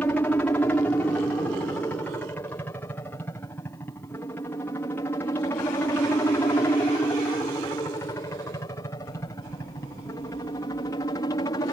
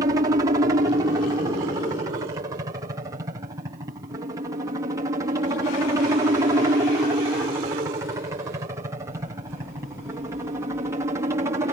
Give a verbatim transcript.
(no speech)